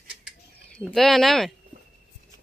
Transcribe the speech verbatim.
Dön, değil mi?